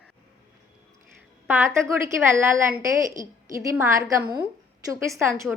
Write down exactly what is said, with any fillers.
పాత గుడికి వెళ్ళాలంటే ఇది మార్గము చూపిస్తాను చూడండి.